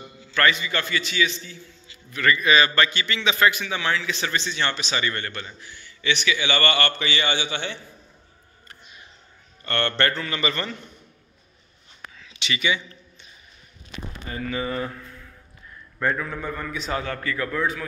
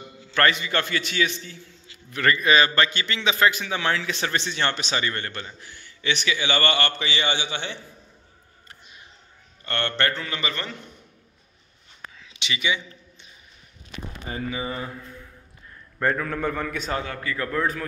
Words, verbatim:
Price भी काफ़ी अच्छी है इसकी। By keeping the facts in the mind के सर्विसेज यहाँ पे सारी अवेलेबल हैं। इसके अलावा आपका ये आ जाता है बेडरूम नंबर वन, ठीक है। एंड बेडरूम नंबर वन के साथ आपकी कबर्ड्स